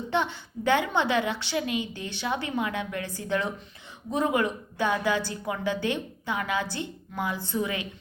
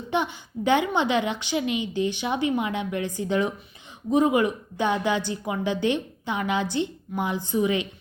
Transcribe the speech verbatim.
ಧರ್ಮದ ರಕ್ಷಣೆ, ದೇಶಾಭಿಮಾನ ಬೆಳೆಸಿದಳು. ಗುರುಗಳು ದಾದಾಜಿ ಕೊಂಡದೇವ್, ತಾನಾಜಿ ಮಾಲ್ಸೂರೆ.